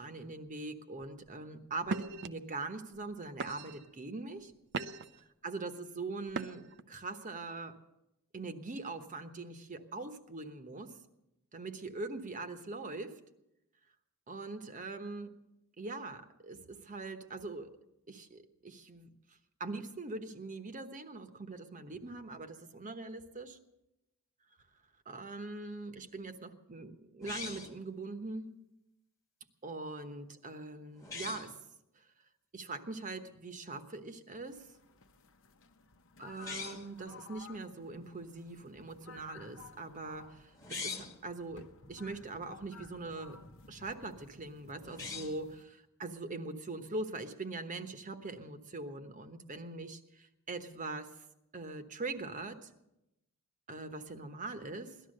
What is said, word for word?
Steine in den Weg und, ähm, arbeitet mit mir gar nicht zusammen, sondern er arbeitet gegen mich. Also, das ist so 'n krasser Energieaufwand, den ich hier aufbringen muss, damit hier irgendwie alles läuft. Und, ähm, ja, es ist halt also, ich ich am liebsten würde ich ihn nie wiedersehen und aus komplett aus meinem Leben haben, aber das ist unrealistisch. Ähm, ich bin jetzt noch, hm, lange mit ihm gebunden und, ähm, ja, es ich frage mich halt, wie schaffe ich es, ähm, dass es nicht mehr so impulsiv und emotional ist. Aber es ist also, ich möchte aber auch nicht wie so 'ne Schallplatte klingen, weißt du, also so also so emotionslos, weil ich bin ja 'n Mensch, ich habe ja Emotionen und wenn mich etwas, äh, triggert, äh, was ja normal ist,